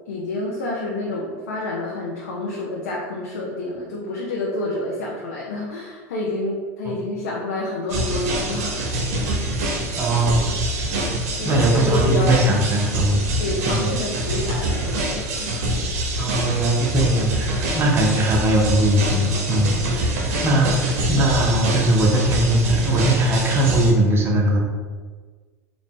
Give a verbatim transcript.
已经算是那种发展得很成熟的架空设定了，就不是这个作者想出来的，他已经他已经想出来很多很多年了。哦。那你为什么一直在想这个东西？也尝试着写下来了。哦，原来是这样，那感觉还蛮有意思的。嗯，那那就是我之前我之前还看过一本，就是那个